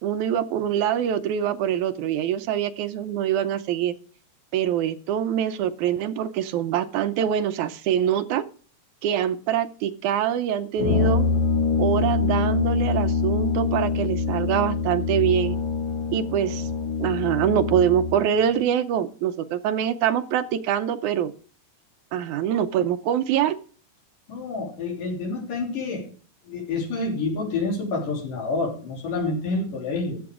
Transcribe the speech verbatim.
uno iba por un lado y el otro iba por el otro. Ya yo sabía que esos no iban a seguir, pero estos me sorprenden porque son bastante buenos. O sea, se nota que han practicado y han tenido horas dándole al asunto para que les salga bastante bien. Y pues, ajá, no podemos correr el riesgo. Nosotros también estamos practicando, pero, ajá, no nos podemos confiar. No, el, el tema está en que esos equipos tienen su patrocinador, no solamente es el colegio.